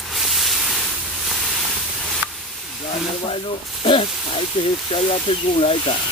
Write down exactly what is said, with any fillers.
在那外头还这些小丫头过来干。